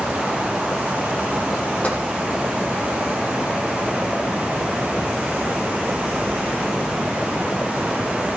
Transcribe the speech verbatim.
(no speech)